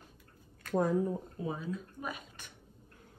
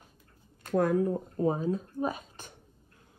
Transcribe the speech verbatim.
One, one left.